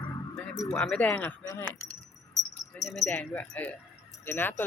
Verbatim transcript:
ไม่ให้พี่บัวอ่ะไม่แดงอ่ะไม่ให้ไม่ใช่ไม่แดงด้วยเออเดี๋ยวนะตัว